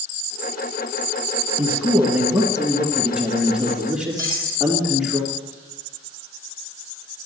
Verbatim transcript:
In school, they looked and looked at each other until delicious, uncontrolled